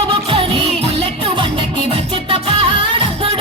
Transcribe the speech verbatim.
bullet బండకి వచ్చే